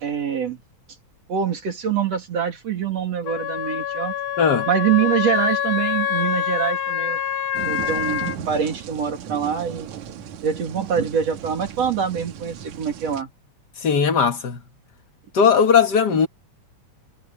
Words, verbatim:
É... Pô, me esqueci o nome da cidade, fugiu o nome agora da mente, ó. Ah. Mas em Minas Gerais também, em Minas Gerais também, eu tenho um parente que mora pra lá e já tive vontade de viajar pra lá, mas pra andar mesmo, conhecer como é que é lá. Sim, é massa. Tô- O Brasil é muito